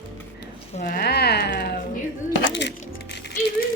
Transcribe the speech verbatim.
Wow.